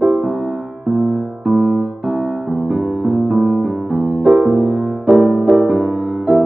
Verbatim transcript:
(no speech)